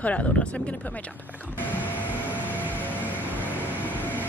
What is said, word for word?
Hold on, hold on. So I'm gonna put my jumper back on.